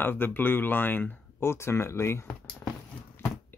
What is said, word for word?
of the blue line ultimately